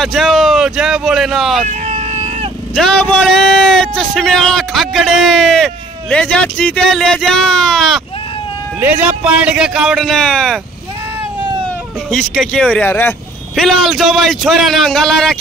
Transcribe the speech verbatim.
जय हो जय भोलेनाथ, जय बोले चश्मे वाला खगड़े, ले जा चीते ले जा ले जा पाड़ के कावड़ना। इसका क्या हो रहा है? फिलहाल जो भाई छोरा ना गला